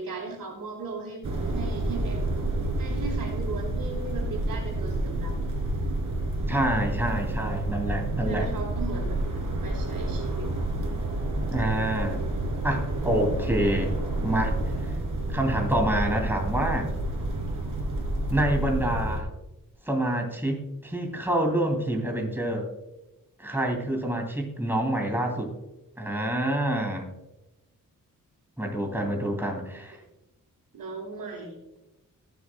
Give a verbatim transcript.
การที่เขามอบโล่ให้ให้ให้เป็นให้ให้ใครไม่รู้ที่ที่มันบินได้เป็นตัวสีดำๆใช่ใช่ใช่นั่นแหละนั่นแหละเขาก็เหมือนไปใช้ชีวิตอ่าอ่ะโอเคมาคำถามต่อมานะถามว่าในบรรดาสมาชิกที่เข้าร่วมทีม Avenger ใครคือสมาชิกน้องใหม่ล่าสุดอ่ามาดูกันมาดูกันน้องใหม่